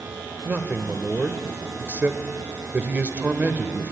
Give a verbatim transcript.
Nothing, my lord, except that he has tormented me.